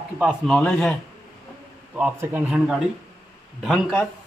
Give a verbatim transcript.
आपके पास नॉलेज है तो आप सेकंड हैंड गाड़ी ढंग का